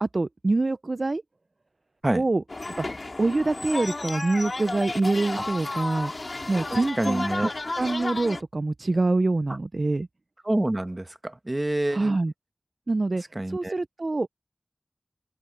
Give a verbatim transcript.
あと入浴剤はい。を、やっぱお湯だけよりかは入浴剤入れる方が、もう確かに全然ね。発汗の量とかも違うようなあ、ので。そうなんですか。ええ。はい。なので、そうす確かにね。ると